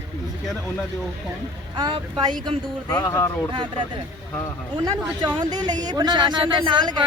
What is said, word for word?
ਤੁਸੀਂ ਕਹਿੰਦੇ ਉਹਨਾਂ ਦੇ ਉਹ ਕੌਣ ਆ ਬਾਈ ਗਮਦੂਰ ਦੇ ਹਾਂ ਹਾਂ ਰੋਡ ਤੇ ਬ੍ਰਦਰ ਹਾਂ ਹਾਂ ਉਹਨਾਂ ਨੂੰ ਬਚਾਉਣ ਦੇ ਲਈ ਇਹ ਪ੍ਰਸ਼ਾਸਨ ਦੇ ਨਾਲ